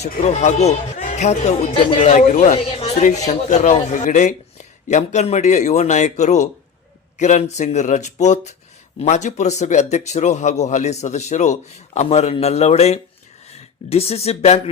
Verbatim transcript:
ಶಿಕ್ಷಕರು ಹಾಗೂ ಖ್ಯಾತ ಉದ್ಯಮಿಗಳಾಗಿರುವ ಶ್ರೀ ಶಂಕರರಾವ್ ಹೆಗಡೆ, ಯಮಕನ್ಮಡಿಯ ಯುವ ನಾಯಕರು ಕಿರಣ್ ಸಿಂಗ್ ರಜಪೂತ್, ಮಾಜಿ ಪುರಸಭೆ ಅಧ್ಯಕ್ಷರು ಹಾಗೂ ಹಾಲಿ ಸದಸ್ಯರು ಅಮರ್ ನಲ್ಲವಡೆ, ಡಿಸಿಸಿ ಬ್ಯಾಂಕ್